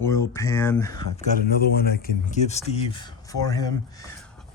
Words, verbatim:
oil pan. I've got another one I can give Steve for him.